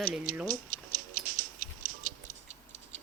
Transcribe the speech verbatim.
Elle est longue.